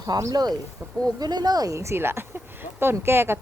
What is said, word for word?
หอมเลยกระปลูกอยู่เลยเลยอย่างสิล่ะต้นแก่กับ